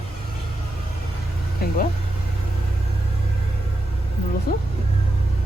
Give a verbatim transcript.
된 거야? 눌렀어?